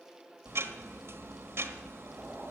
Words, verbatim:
(no speech)